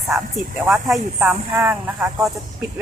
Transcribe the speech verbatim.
สามสิบแต่ว่าถ้าอยู่ตามห้างนะคะก็จะปิด